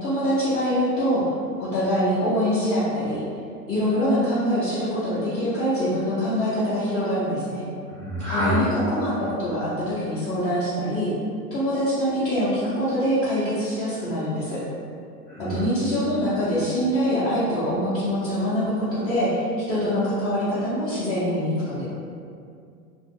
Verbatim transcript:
友達がいると、お互いに応援し合ったり、いろいろな考えを知ることができるから自分の考え方が広がるんですね。で、はい。何か困ったことがあった時に相談したり、友達の意見を聞くことで解決しやすくなるんです。あと、日常の中で信頼や相手を思う気持ちを学ぶことで、人との関わり方も自然に身につくんです。